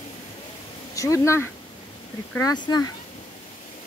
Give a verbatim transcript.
Чудно, прекрасно.